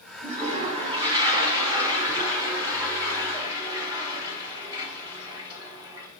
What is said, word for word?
(no speech)